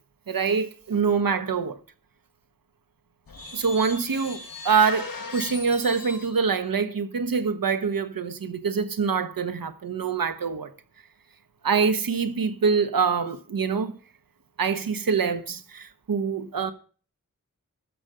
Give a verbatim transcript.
right? No matter what. So once you are pushing yourself into the limelight, you can say goodbye to your privacy because it's not gonna happen no matter what. I see people, um, you know, I see celebs who uh,